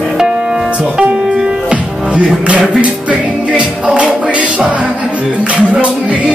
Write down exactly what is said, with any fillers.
Talk to me. Yeah, everything ain't always fine. Yeah. You don't need